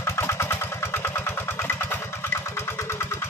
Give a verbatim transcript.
(no speech)